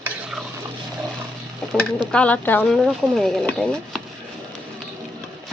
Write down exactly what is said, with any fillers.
এখন কিন্তু কালারটা অন্যরকম হয়ে গেল, তাই না?